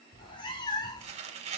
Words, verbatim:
(no speech)